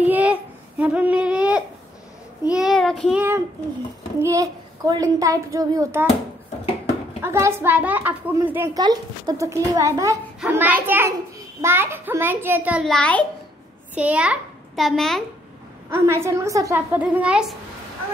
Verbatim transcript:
ये यहाँ पे मेरे ये रखे हैं ये कोल्ड ड्रिंक टाइप जो भी होता है। और गाइस बाय बाय, आपको मिलते हैं कल, तब तक के लिए बाय बाय। हमारे चैनल बाय हमारे चैनल तो लाइक शेयर कमेंट और हमारे चैनल को सब्सक्राइब कर देना गाइस।